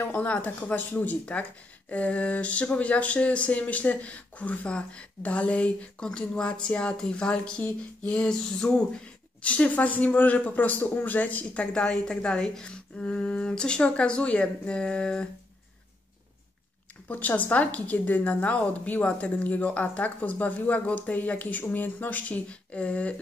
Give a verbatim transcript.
one atakować ludzi, tak? Yy, szczerze powiedziawszy sobie myślę, kurwa, dalej kontynuacja tej walki, Jezu, czy ten facet nie może po prostu umrzeć i tak dalej, i tak dalej. Yy, co się okazuje, yy, podczas walki, kiedy Nanao odbiła ten jego atak, pozbawiła go tej jakiejś umiejętności yy,